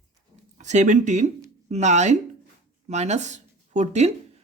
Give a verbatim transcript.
seventeen, nine, minus fourteen,